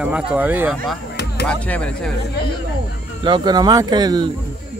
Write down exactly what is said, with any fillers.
Más todavía. Más, más chévere, chévere. Lo que nomás que el,